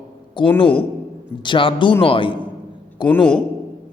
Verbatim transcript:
কোনো জাদু নয়, কোনো